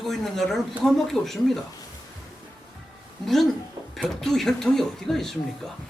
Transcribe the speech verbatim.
하고 있는 나라는 북한밖에 없습니다. 무슨 백두 혈통이 어디가 있습니까?